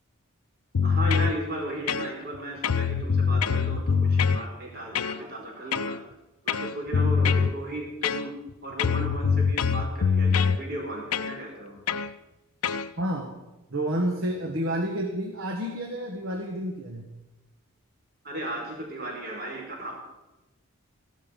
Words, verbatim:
हाँ यार, इस बार वही है ना, इस बार मैं सोचा कि तुमसे बात कर लूँ तो कुछ बातें ताज़ा भी ताज़ा कर लूँगा। मैं तो सोच रहा हूँ रोहित को ही तुम और रोहन मोहन से भी बात कर लिया जाए वीडियो कॉल पे, क्या कहते हो? हाँ, रोहन से दिवाली के दिन आज ही किया जाए या दिवाली के दिन किया जाए? अरे आज ही तो दिवाली है भाई, कहाँ